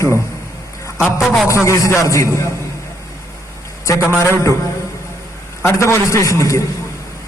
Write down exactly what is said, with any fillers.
അപ്പൊ POCSO case charge ചെയ്തു, ചെക്കന്മാരെ വിട്ടു, അടുത്ത പോലീസ് സ്റ്റേഷനിലേക്ക്.